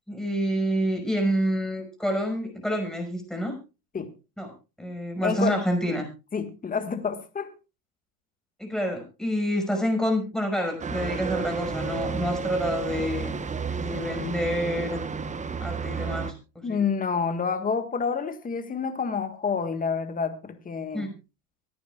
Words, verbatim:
Y, y en Colom- Colombia me dijiste, ¿no? Sí, No, eh, bueno, en estás en Col- Argentina. sí, las dos. Y claro, y estás en con... Bueno, claro, te dedicas a otra cosa, no, no has tratado de, de vender arte y demás, ¿o sí? No, lo hago por ahora, lo estoy haciendo como hobby, la verdad, porque Mm.